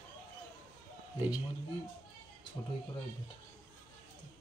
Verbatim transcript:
মুরগি ছোটই করাই বেটার।